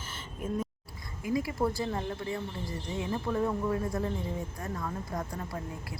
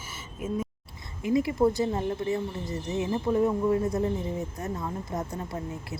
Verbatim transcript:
இன்னை இன்றைக்கி பூஜை நல்லபடியாக முடிஞ்சது. என்ன போலவே உங்கள் வேண்டுதலை நிறைவேற்ற நானும் பிரார்த்தனை பண்ணிக்கிறேன்.